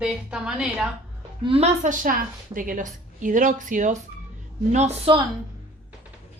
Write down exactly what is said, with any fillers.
de esta manera, más allá de que los hidróxidos no son